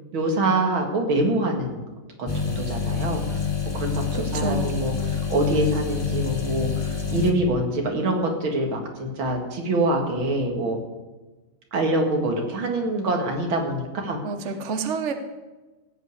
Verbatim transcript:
묘사하고 메모하는 것 것 정도잖아요. 뭐 그렇다고 저 사람이 그쵸. 뭐 어디에 사는지 뭐 뭐 이름이 뭔지 막 이런 것들을 막 진짜 집요하게 뭐 알려고 뭐 이렇게 하는 건 아니다 보니까 맞아요. 가상의